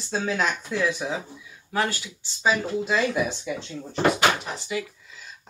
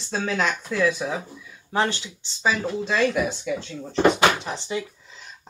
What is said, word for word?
the Minack Theatre. Managed to spend all day there sketching, which was fantastic.